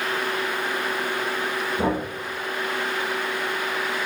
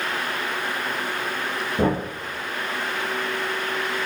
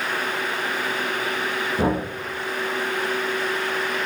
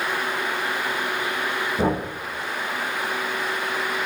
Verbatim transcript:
(no speech)